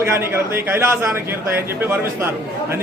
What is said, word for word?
గాని కలుగుతాయి, కైలాసానికి చేరుతాయని చెప్పి వరమిస్తారు.